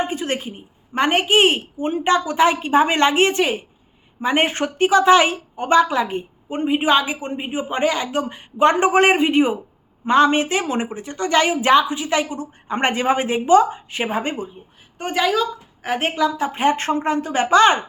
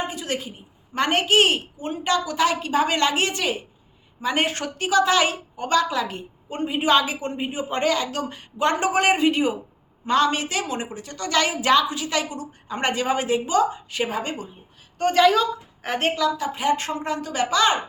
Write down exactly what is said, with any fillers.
কিছু দেখিনি। মানে কি কোনটা কোথায় কিভাবে লাগিয়েছে, মানে সত্যি কথাই অবাক লাগে। কোন ভিডিও আগে কোন ভিডিও পরে, একদম গন্ডগোলের ভিডিও মা মেয়েতে মনে করেছে। তো যাই হোক, যা খুশি তাই করুক, আমরা যেভাবে দেখব সেভাবে বলবো। তো যাই হোক, দেখলাম তা ফ্ল্যাট সংক্রান্ত ব্যাপার।